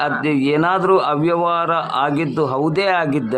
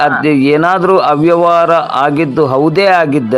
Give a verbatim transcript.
ಅದು ಏನಾದರೂ ಅವ್ಯವಹಾರ ಆಗಿದ್ದು ಹೌದೇ ಆಗಿದ್ದರೆ